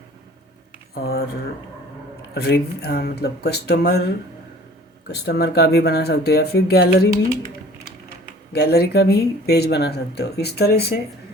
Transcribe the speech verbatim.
और रिव मतलब customer customer का भी बना सकते हो, या फिर गैलरी भी गैलरी का भी पेज बना सकते हो। इस तरह से